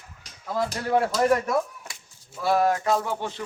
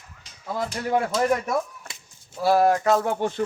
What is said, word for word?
আমার ডেলিভারি হয়ে যায় তো কাল বা পরশু